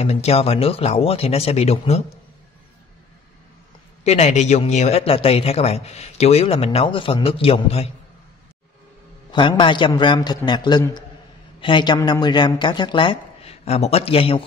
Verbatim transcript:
mình cho vào nước lẩu thì nó sẽ bị đục nước. Cái này thì dùng nhiều ít là tùy theo các bạn, chủ yếu là mình nấu cái phần nước dùng thôi. Khoảng ba trăm gam thịt nạc lưng, hai trăm năm mươi gam cá thác lát, à, một ít da heo